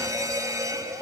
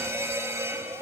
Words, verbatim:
(no speech)